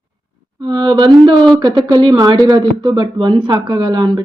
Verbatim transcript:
ಒಂದು ಕಥಕ್ಕಲಿ ಮಾಡಿರೋದಿತ್ತು, ಬಟ್ ಒಂದು ಸಾಕಾಗಲ್ಲ ಅಂದ್ಬಿಟ್ಟು